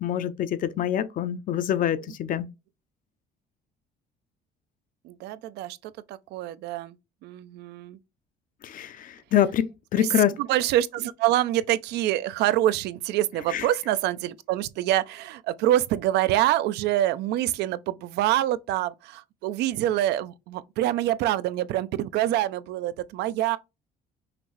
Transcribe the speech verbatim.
Может быть, этот маяк, он вызывает у тебя Да-да-да, что-то такое, да. Мгм. Да, пре прекрас Спасибо большое, что задала мне такие хорошие, интересные вопросы, на самом деле, потому что я, э, просто говоря, уже мысленно побывала там, увидела, в в прямо я правда, у меня прям перед глазами был этот маяк.